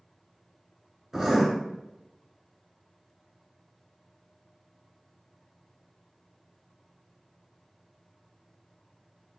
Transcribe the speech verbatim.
(no speech)